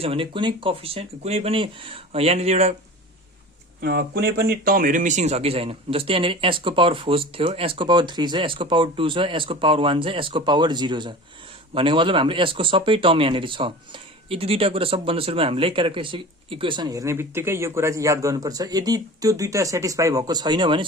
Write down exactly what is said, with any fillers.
भने कुनै कोएफिसिएन्ट कुनै पनि यहाँनिर एउटा कुनै पनि टर्महरु मिसिङ छ कि छैन। जस्तै यहाँनिर s को पावर फोर थियो, s को पावर थ्री छ, s को पावर टू छ, s को पावर वन छ, s को पावर जीरो छ। भनेको मतलब हाम्रो s को सबै टर्म यहाँनिर छ। यदि दुईटा कुरा सबभन्दा सुरुमा हामीले क्यारेक्टरिस्टिक इक्वेसन हेर्ने बित्तिकै यो कुरा चाहिँ याद गर्नुपर्छ। यदि त्यो दुईटा सेटिस्फाई भएको छैन भने